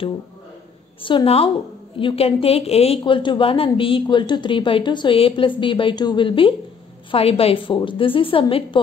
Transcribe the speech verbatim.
two. So now you can take a equal to one and b equal to three by two. So a plus b by two will be five by four. This is a mid